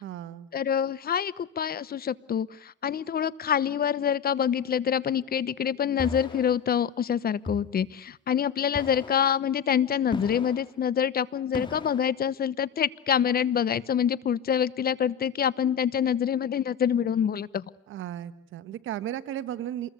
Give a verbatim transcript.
हां. तर अ, हा एक उपाय असू शकतो आणि थोडं खालीवर जर का बघितलं तर आपण इकडे-तिकडे पण नजर फिरवतो अशासारखं होते आणि आपल्याला जर का म्हणजे त्यांच्या नजरेमध्येच नजर टाकून जर का बघायचं असेल तर थेट कॅमेऱ्यात बघायचं म्हणजे पुढच्या व्यक्तीला कळतं की आपण त्यांच्या नजरेमध्ये नजर मिळवून बोलत आहोत. अच्छा. म्हणजे कॅमेराकडे बघणं नि